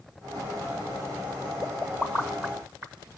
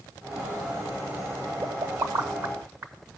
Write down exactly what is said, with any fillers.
(no speech)